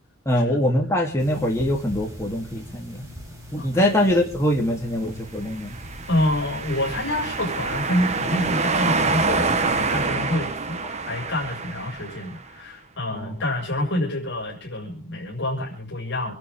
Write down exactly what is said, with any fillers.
嗯，我我们大学那会儿也有很多活动可以参加。你在大学的时候有没有参加过这些活动呢？嗯，我参加社团，参加同学的学生会，还干了挺长时间的。呃，当然学生会的这个这个每人观感就不一样了。